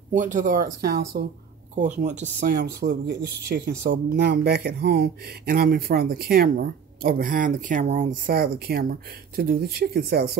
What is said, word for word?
Went to the Arts Council. Of course, went to Sam's Club to get this chicken. So now I'm back at home, and I'm in front of the camera, or behind the camera, on the side of the camera, to do the chicken salad. So